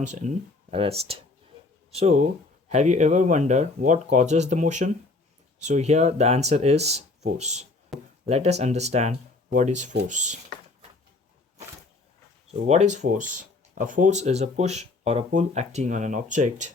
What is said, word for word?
in rest. So have you ever wondered what causes the motion? So here the answer is force. Let us understand what is force. So what is force? A force is a push or a pull acting on an object